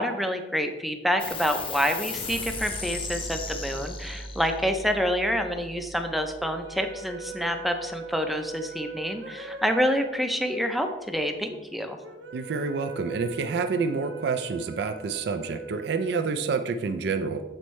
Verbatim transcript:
of really great feedback about why we see different phases of the moon. Like I said earlier, I'm going to use some of those phone tips and snap up some photos this evening. I really appreciate your help today. Thank you. You're very welcome. And if you have any more questions about this subject or any other subject in general,